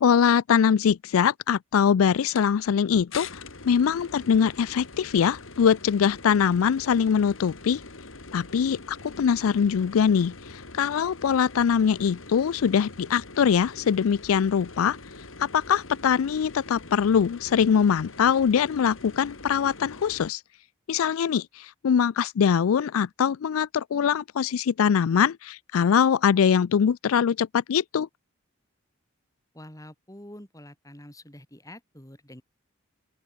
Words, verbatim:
Pola tanam zigzag atau baris selang-seling itu memang terdengar efektif ya buat cegah tanaman saling menutupi. Tapi aku penasaran juga nih, kalau pola tanamnya itu sudah diatur ya sedemikian rupa, apakah petani tetap perlu sering memantau dan melakukan perawatan khusus? Misalnya nih, memangkas daun atau mengatur ulang posisi tanaman kalau ada yang tumbuh terlalu cepat gitu. Walaupun pola tanam sudah diatur